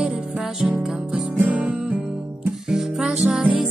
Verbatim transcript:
Fresh on campus, mm, fresh out